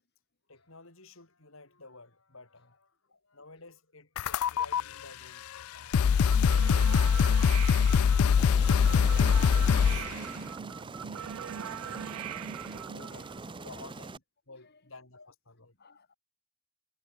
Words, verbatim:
Technology should unite the world, but uh, nowadays it is dividing the world more than the personal world.